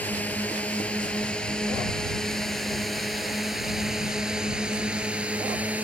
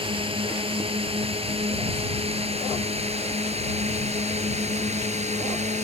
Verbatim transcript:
(no speech)